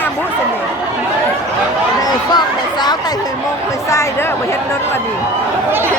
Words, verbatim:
บุษนี่ในฟอกในสาวแต่เคยมองเคยใส่เด้อบ่เห็นโดนปานนี้